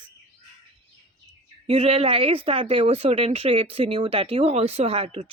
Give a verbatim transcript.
You realized that there were certain traits in you that you also had to